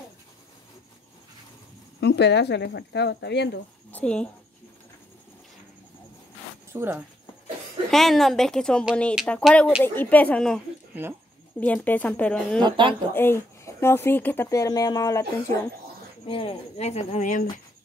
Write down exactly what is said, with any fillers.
Un pedazo le faltaba, ¿está viendo? Sí. Sura. Eh, no, ves que son bonitas. ¿Cuáles? Y pesan, ¿no? No. Bien pesan, pero no, no tanto. tanto. Ey, no, fíjate que esta piedra me ha llamado la atención. Mira, esta también.